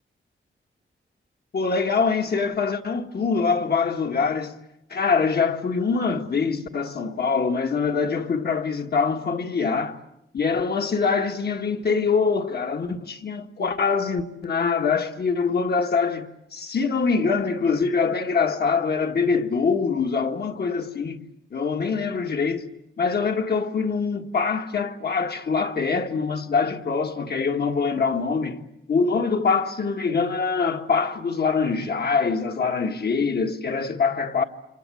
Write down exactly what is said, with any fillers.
Pô, legal, hein? Você vai fazer um tour lá por vários lugares. Cara, já fui uma vez para São Paulo, mas na verdade eu fui para visitar um familiar e era uma cidadezinha do interior, cara. Não tinha quase nada. Acho que o nome da cidade, se não me engano, inclusive, é até engraçado, era Bebedouros, alguma coisa assim. Eu nem lembro direito. Mas eu lembro que eu fui num parque aquático lá perto, numa cidade próxima, que aí eu não vou lembrar o nome. O nome do parque, se não me engano, era Parque dos Laranjais, das Laranjeiras, que era esse parque aquático.